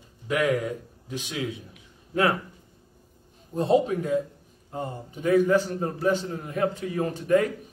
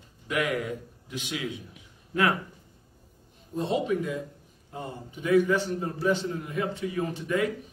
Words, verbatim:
bad decisions. Now, we're hoping that um, today's lesson has been a blessing and a help to you on today.